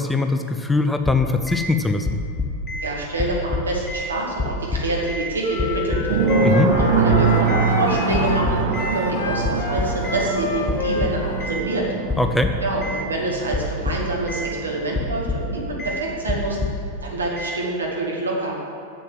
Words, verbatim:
jemand das Gefühl hat, dann verzichten zu müssen? Ja, stell doch am besten Spaß und die Kreativität in den Mittelpunkt. Mhm. Vorschläge machen über die ausgefallensten Restideen, die werden dann auch prämiert. Okay. Ja, und wenn es als gemeinsames Experiment läuft und niemand perfekt sein muss, dann bleibt die Stimmung natürlich locker.